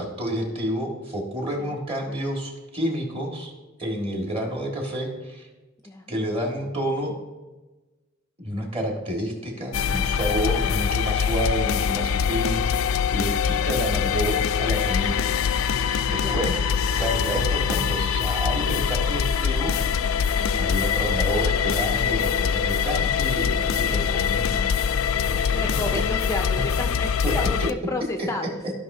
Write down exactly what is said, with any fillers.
tracto digestivo ocurren unos cambios químicos en el grano de café Ya. que le dan un tono y unas características, un sabor mucho más suave, mucho más sutil, y le quita el amargor a la comida. Después, claro, ya después cuando sale del tracto digestivo, hay otro sabor grande, otro cambio, y le ponen Me comen los granos de café, digamos que procesados.